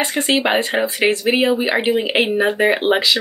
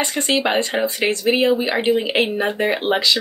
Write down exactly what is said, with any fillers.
As you can see by the title of today's video, we are doing another luxury